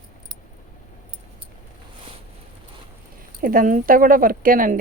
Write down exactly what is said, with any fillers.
ఇదంతా కూడా వర్కేనండి.